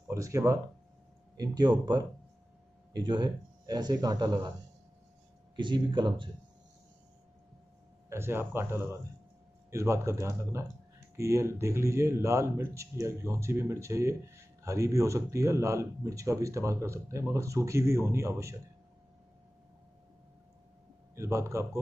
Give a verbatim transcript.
और इसके बाद इनके ऊपर ये जो है ऐसे कांटा लगा दें, किसी भी कलम से ऐसे आप कांटा लगा दें। इस बात का ध्यान रखना है कि ये देख लीजिए लाल मिर्च या कौन सी भी मिर्च है, ये हरी भी हो सकती है, लाल मिर्च का भी इस्तेमाल कर सकते हैं, मगर सूखी भी होनी आवश्यक है। इस बात का आपको